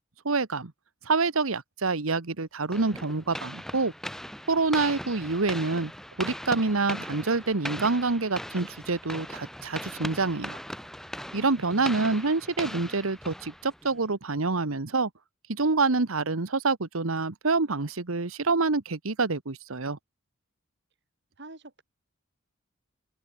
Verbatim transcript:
소외감, 사회적 약자 이야기를 다루는 경우가 많고, 코로나십구 이후에는 고립감이나 단절된 인간관계 같은 주제도 다- 자주 등장해요. 이런 변화는 현실의 문제를 더 직접적으로 반영하면서 기존과는 다른 서사 구조나 표현 방식을 실험하는 계기가 되고 있어요. 사회적